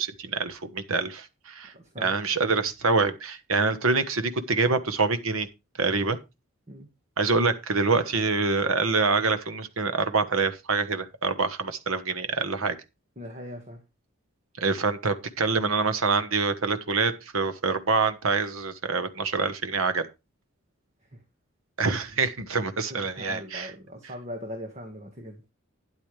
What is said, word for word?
ستين ألف وبمئة ألف. يعني أنا مش قادر أستوعب. يعني الترينكس دي كنت جايبها ب تسعمية جنيه تقريبا. عايز أقول لك دلوقتي أقل عجلة فيهم ممكن أربعة آلاف حاجة كده، أربعة خمسة آلاف جنيه أقل حاجة. ده حقيقة فعلا. إيه، فأنت بتتكلم إن أنا مثلا عندي ثلاث ولاد في, في أربعة، أنت عايز ب اتناشر ألف جنيه عجلة. أنت مثلا يعني الأسعار بقت غالية فعلا دلوقتي جدا.